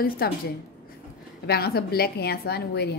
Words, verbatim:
दिसता आमचें. हें हांगासर ब्लॅक हें आसा आनी वयर हें